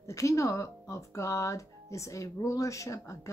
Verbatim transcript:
The kingdom of God is a rulership, a